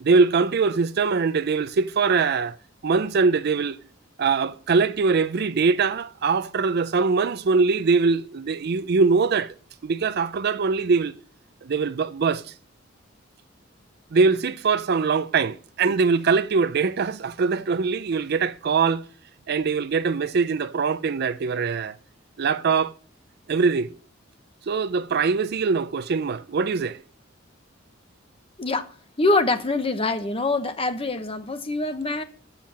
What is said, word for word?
They will come to your system and they will sit for uh, months, and they will uh, collect your every data. After the some months only they will they, you you know that, because after that only they will they will bu- burst. They will sit for some long time and they will collect your data. After that only you will get a call, and you will get a message in the prompt in that your uh, laptop, everything. So the privacy will now question mark. What do you say? Yeah, you are definitely right. You know, the every examples you have made